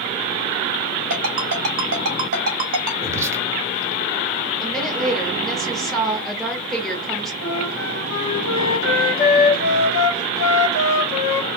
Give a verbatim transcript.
A minute later, Nessus saw a dark figure come